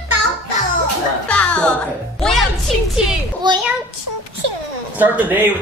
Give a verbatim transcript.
宝宝，宝宝，我要亲亲，我要亲亲。Start the day with